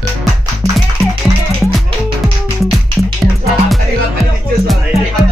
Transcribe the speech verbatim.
(no speech)